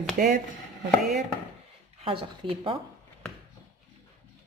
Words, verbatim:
بزاف غير حاجه خفيفه.